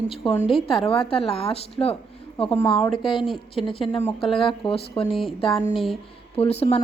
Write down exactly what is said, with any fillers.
ఉంచుకోండి. తర్వాత లాస్ట్లో ఒక మామిడికాయని చిన్న చిన్న ముక్కలుగా కోసుకొని దాన్ని పులుసు మనం